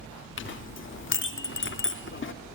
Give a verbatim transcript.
(no speech)